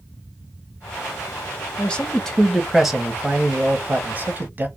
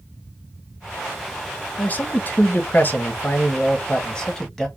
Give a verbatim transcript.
There's something too depressing in finding the old hut in such a depth